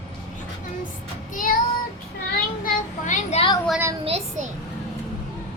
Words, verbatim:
I'm still trying to find out what I'm missing.